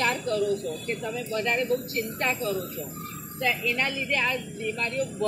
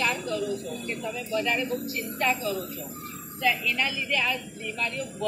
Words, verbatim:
કરો છો કે તમે વધારે બહુ ચિંતા કરો છો તો એના લીધે આ બીમારીઓ